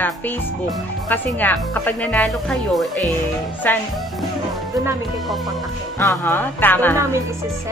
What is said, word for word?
Facebook. Kasi nga, kapag nanalo kayo, eh, san... Doon namin kayo kontakin. Aha, tama. Doon namin isi-set